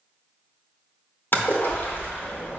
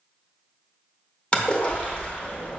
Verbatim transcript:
(no speech)